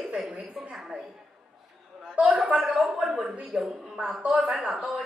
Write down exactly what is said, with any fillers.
về Nguyễn Phước Hằng Mỹ. Tôi không phải là cái bóng của anh Huỳnh Uy Dũng, mà tôi phải là tôi